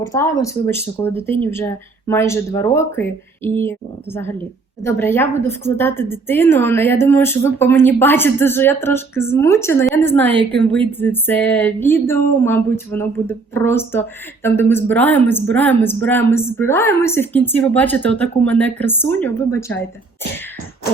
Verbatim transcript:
Повертаємось, вибачте, коли дитині вже майже два роки і взагалі. Добре, я буду вкладати дитину, але я думаю, що ви по мені бачите, що я трошки змучена. Я не знаю, яким вийде це відео, мабуть, воно буде просто там, де ми збираємось, збираємось, збираємось, збираємось, і в кінці ви бачите отаку мене красуню, вибачайте.